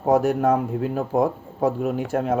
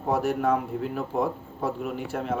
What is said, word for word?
পদের নাম বিভিন্ন পদ, পদগুলো নিচে আমি